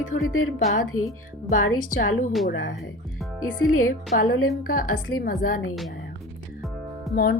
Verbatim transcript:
थोड़ी देर बाद ही बारिश चालू हो रहा है, इसीलिए पालोलेम का असली मज़ा नहीं आया। मॉन